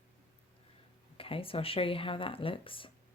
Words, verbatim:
Okay, so I'll show you how that looks.